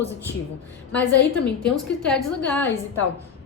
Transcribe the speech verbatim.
positivo. Mas aí também tem uns critérios legais e tal.